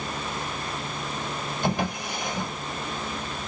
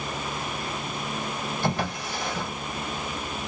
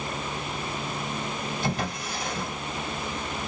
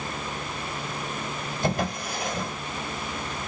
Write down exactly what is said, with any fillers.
(no speech)